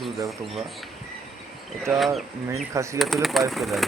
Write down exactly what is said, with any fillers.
শুধু দেখো তোমরা, এটা মেইন খাসিয়াত হলে পাইপ ফেলার,